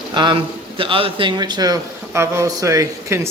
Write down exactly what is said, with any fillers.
Um, the other thing which I've also considered